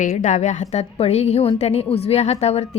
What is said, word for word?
डाव्या हातात पळी घेऊन त्याने उजव्या हातावरती